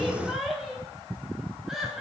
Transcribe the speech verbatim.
(no speech)